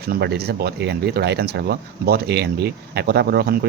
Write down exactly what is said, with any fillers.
Number দি দিছে both A and B, তো right answer হ'ব বথ এ এণ্ড বি। একতা প্ৰদৰ্শন কৰি